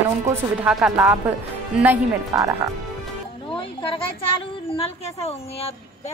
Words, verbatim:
उनको सुविधा का लाभ नहीं मिल पा रहा। चालू नल कैसा होंगे अब